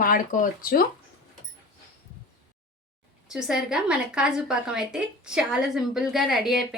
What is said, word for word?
వాడుకోవచ్చు. చూసారుగా మన కాజు పాకం అయితే చాలా సింపుల్గా రెడీ అయిపోయింది.